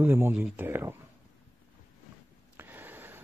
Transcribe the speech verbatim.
nel mondo intero.